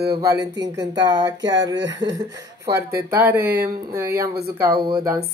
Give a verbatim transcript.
Valentin cânta chiar foarte tare, i-am văzut că au dansat.